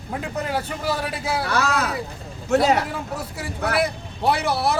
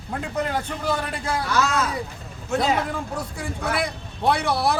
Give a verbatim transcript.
మండిపల్లి లక్ష్మీప్రసాద్ రెడ్డి గారి జన్మదినం పురస్కరించుకొని వారు